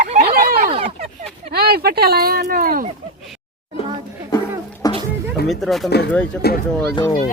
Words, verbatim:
પટેલ આયા મિત્રો તમે જોઈ શકો છો જો